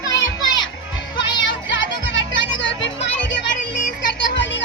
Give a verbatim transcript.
fire fire fire जादू के बटने को बीमारी के बारे रिलीज करते होली